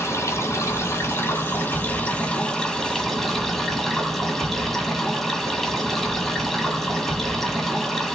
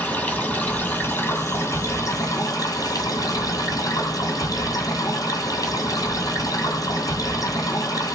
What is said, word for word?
(no speech)